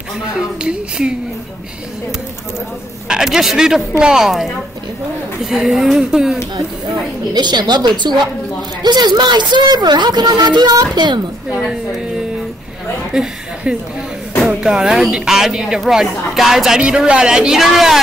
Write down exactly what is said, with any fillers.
I just need a fly. Mission level two. This is my server. How can I not be off him? Oh God! I I need to run, guys. I need to run. I need to run.